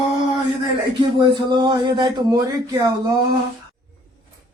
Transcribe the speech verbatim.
यो दाइलाई के भएछ ल? यो दाइ त मर्यो क्या हो ल?